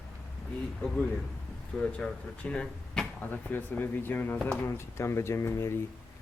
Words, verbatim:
I ogólnie tu leciał odcinek, a za chwilę sobie wyjdziemy na zewnątrz i tam będziemy mieli